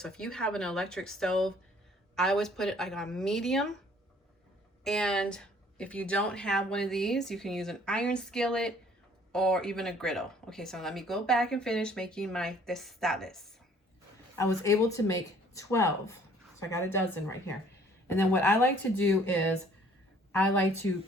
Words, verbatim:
So if you have an electric stove, I always put it like on medium. And if you don't have one of these, you can use an iron skillet or even a griddle. Okay, so let me go back and finish making my tostadas. I was able to make twelve, so I got a dozen right here. And then what I like to do is I like to